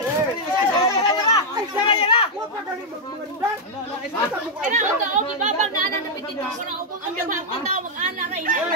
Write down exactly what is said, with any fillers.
Ano, ang daog, ibabag na anak na bitin ko na ubong ang daog, ang daog mag-anak na